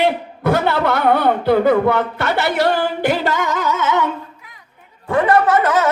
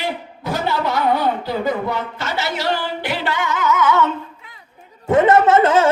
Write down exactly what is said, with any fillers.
ధనవంతుడు ఒక్కడయుండినా కులములో